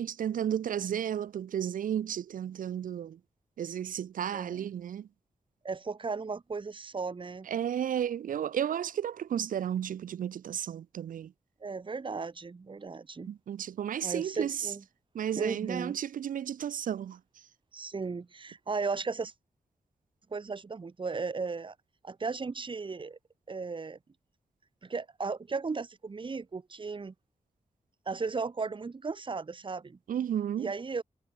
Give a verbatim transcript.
tentando trazer ela para o presente, tentando exercitar ali, né? É focar numa coisa só, né? É, eu, eu acho que dá para considerar um tipo de meditação também. É verdade, verdade. Um tipo mais Ah, eu sei simples, que. mas ainda é um Uhum, tipo de meditação. sim. Ah, eu acho que essas coisas ajudam muito. É, é, até a gente. é, porque a- o que acontece comigo, que às vezes eu acordo muito cansada, sabe? E Uhum, aí